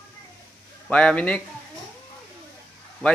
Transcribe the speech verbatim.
Bye Aminik.